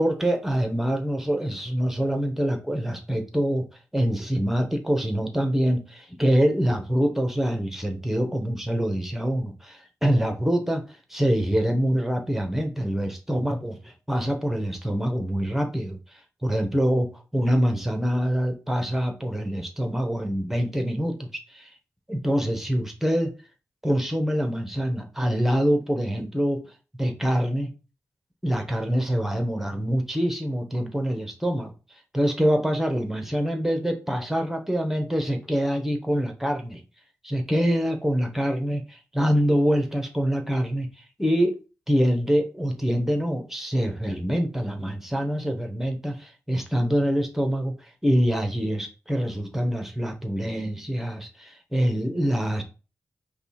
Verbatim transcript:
Porque además no, so- es no solamente la cu- el aspecto enzimático, sino también que la fruta, o sea, el sentido común se lo dice a uno. En la fruta se digiere muy rápidamente, el estómago pasa por el estómago muy rápido. Por ejemplo, una manzana pasa por el estómago en veinte minutos. Entonces, si usted consume la manzana al lado, por ejemplo, de carne, la carne se va a demorar muchísimo tiempo en el estómago. Entonces, ¿qué va a pasar? La manzana en vez de pasar rápidamente se queda allí con la carne, se queda con la carne, dando vueltas con la carne y tiende o tiende no, se fermenta, la manzana se fermenta estando en el estómago y de allí es que resultan las flatulencias, el- la